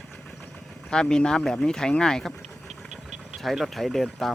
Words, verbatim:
ถ้ามีน้ำแบบนี้ไถง่ายครับใช้รถไถเดินตาม